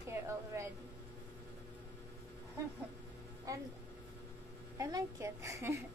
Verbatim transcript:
here already. And I like it.